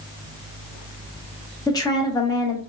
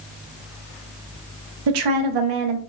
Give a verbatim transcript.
The tread of a man